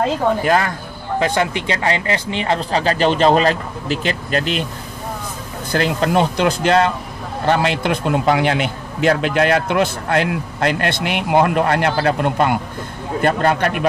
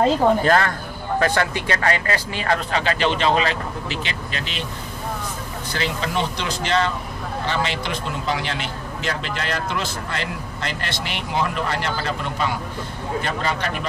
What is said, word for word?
Ya, pesan tiket A N S nih harus agak jauh-jauh lagi dikit, jadi sering penuh terus, dia ramai terus penumpangnya nih. Biar berjaya terus A N S nih, mohon doanya pada penumpang. Tiap berangkat